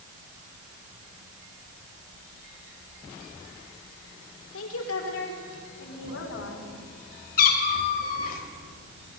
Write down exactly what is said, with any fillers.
Thank you, Governor. I mean, we're on.